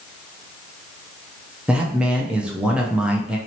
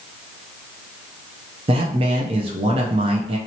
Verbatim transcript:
That man is one of my